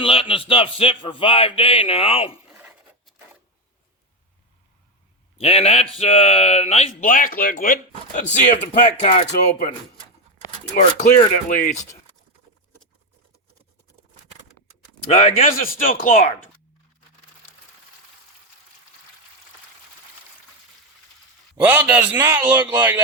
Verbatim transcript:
Letting the stuff sit for five days now. And that's a uh, nice black liquid. Let's see if the petcock's open. Or cleared at least. I guess it's still clogged. Well, does not look like that.